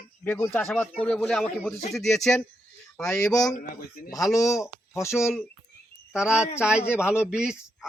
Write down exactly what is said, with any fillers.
বেগুন চাষাবাদ করবে বলে আমাকে প্রতিশ্রুতি দিয়েছেন এবং ভালো ফসল তারা চায় যে ভালো বীজ